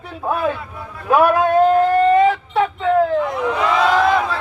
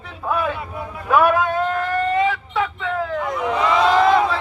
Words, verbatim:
ভাই